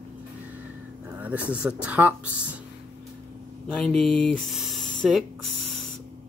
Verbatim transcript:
Uh, this is a Topps ninety-six